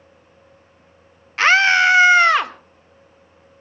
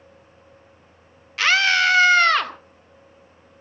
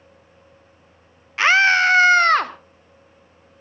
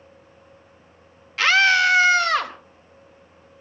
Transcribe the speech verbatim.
(no speech)